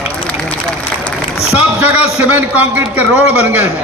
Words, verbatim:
सब जगह cement concrete के रोड बन गए हैं।